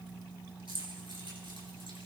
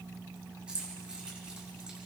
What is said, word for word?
(no speech)